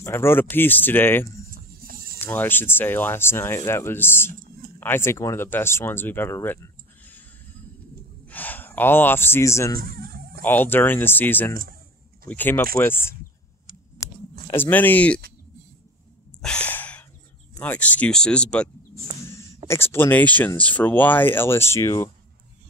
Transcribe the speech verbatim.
I wrote a piece today, well, I should say last night, that was, I think, one of the best ones we've ever written. All off season, all during the season, we came up with as many, not excuses, but explanations for why L S U